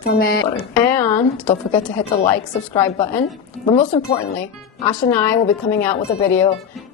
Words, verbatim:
And don't forget to hit the like, subscribe button. But most importantly, Asha and I will be coming out with a video